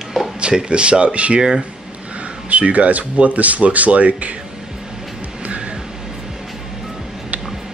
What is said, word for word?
take this out here, show you guys what this looks like.